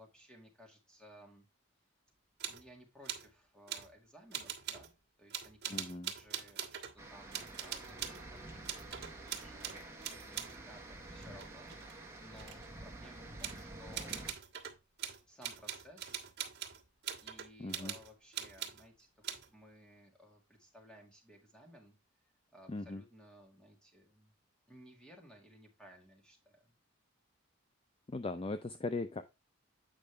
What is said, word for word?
Вообще, мне кажется, я не против э, экзаменов, да, то есть они, конечно Мгм. же, что там все равно, но проблема в том, что сам процесс и Мгм. э, вообще, знаете, то, как мы э, представляем себе экзамен, э, Мгм. абсолютно, знаете, неверно или неправильно, я считаю. Ну да, но это скорее как?